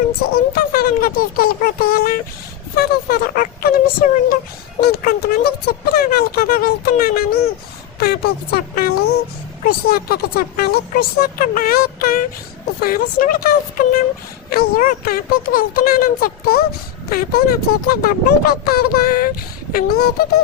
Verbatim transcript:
నుంచి ఇంత సడన్గా తీసుకెళ్ళిపోతే ఎలా? సరే సరే ఒక్క నిమిషం ఉండు, నేను కొంతమందికి చెప్పి రావాలి కదా వెళ్తున్నానని. తాతయ్యకి చెప్పాలి, ఖుషి అక్కకి చెప్పాలి. ఖుషి అక్క బాయ్ అక్క, ఈసారి వచ్చినప్పుడు కలుసుకుందాం. అయ్యో తాతయ్యకి వెళ్తున్నానని చెప్తే తాతయ్య నా చేతిలో డబ్బులు పెట్టాడుగా, అన్నయ్య అయితే